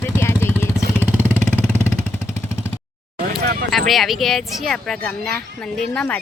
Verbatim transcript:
ત્યાં જઈએ છીએ. આપણે આવી ગયા છીએ આપણા ગામના મંદિરમાં.